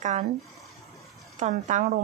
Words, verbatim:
kan tentang rumah